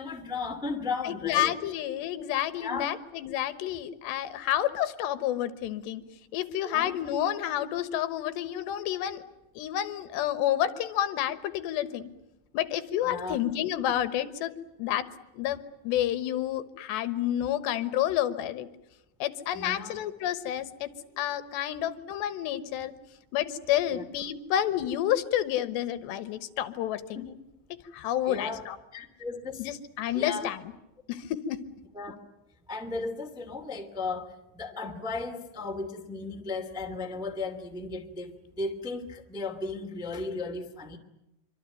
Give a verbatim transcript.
would drown, drown, right? Exactly, exactly. Yeah. That's exactly uh, how to stop overthinking. If you had known how to stop overthinking, you don't even even uh, overthink on that particular thing. But if you are Yeah. thinking about it, so that's the way you had no control over it. It's a Yeah. natural process. It's a kind of human nature. But still, Yeah. people used to give this advice like stop overthinking. Like, how would I Yeah. stop? And there's this, Just yeah. understand. Yeah. And there is this, you know, like uh, the advice uh, which is meaningless, and whenever they are giving it, they they think they are being really, really funny.